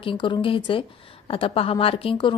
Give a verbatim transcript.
Marking करून घ्यायचे। आता पहा मार्किंग करून